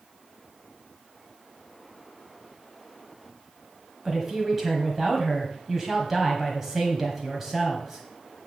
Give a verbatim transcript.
But if you return without her, you shall die by the same death yourselves.